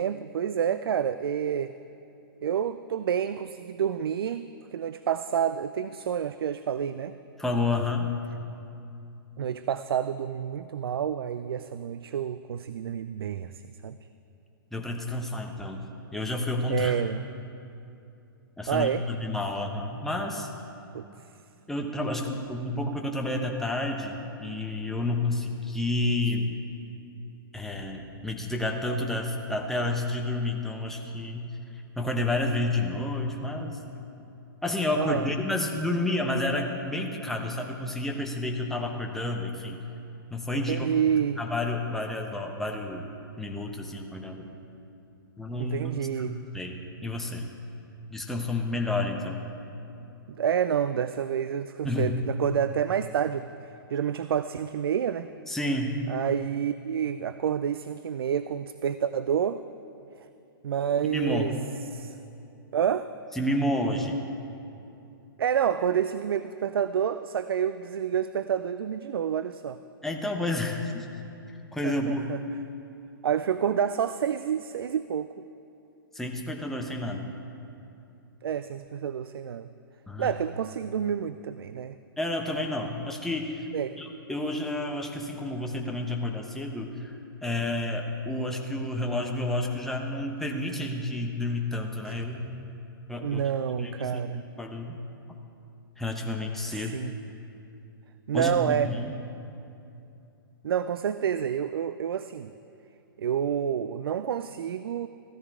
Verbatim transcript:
tempo, pois é, cara. E eu tô bem, consegui dormir, porque noite passada, eu tenho insônia, acho que eu já te falei, né? Falou, aham. Noite passada eu dormi muito mal, aí essa noite eu consegui dormir bem, assim, sabe? Deu pra descansar então. Eu já fui ao contrário. É. Essa Ah, noite eu dormi é? mal, aham. Mas Putz. eu tra- acho que um pouco porque eu trabalhei até tarde e eu não consegui é, me desligar tanto da, da tela antes de dormir. Então eu acho que eu acordei várias vezes de noite, mas. Assim, eu acordei, Aham. mas dormia, mas era bem picado, sabe? Eu conseguia perceber que eu estava acordando, enfim. Não foi de eu ficar Entendi. vários, várias, ho- vários minutos assim acordado. Eu não, não Entendi. descansei. E você? Descansou melhor, então. É, não, dessa vez eu descansei. Acordei até mais tarde. Geralmente eu acordo cinco e meia, né? Sim, Aí acordei cinco e meia com o despertador, se mimou. mas. Hã? Se mimou hoje. É, não, acordei cinco e meia com o despertador, só que aí eu desliguei o despertador e dormi de novo, olha só. É, então, coisa, coisa boa. Aí eu fui acordar só seis e, seis e pouco. Sem despertador, sem nada. É, sem despertador, sem nada. Não, é que eu não consigo dormir muito também, né? É, eu também não. Acho que É, eu já, acho que assim como você também de acordar cedo, é, o, acho que o relógio biológico já não permite a gente dormir tanto, né? Eu, eu, eu não, também você cara. acordo relativamente cedo. Sim. Gosto de Não, dormir. é. Não, com certeza. Eu, eu, eu assim, eu não consigo